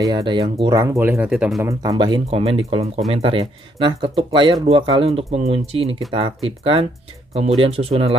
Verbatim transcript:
ada yang kurang boleh nanti teman-teman tambahin komen di kolom komentar ya. Nah, ketuk layar dua kali untuk mengunci ini kita aktifkan. Kemudian susunan